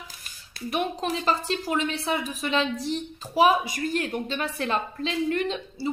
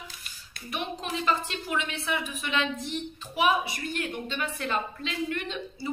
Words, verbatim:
Donc on est parti pour le message de ce lundi trois juillet. Donc demain c'est la pleine lune.